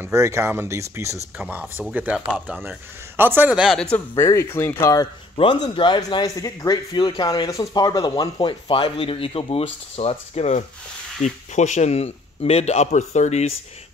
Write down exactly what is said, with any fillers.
Very common, these pieces come off, so we'll get that popped on there. Outside of that, it's a very clean car. Runs and drives nice. They get great fuel economy. This one's powered by the one point five liter EcoBoost, so that's going to be pushing mid to upper thirties.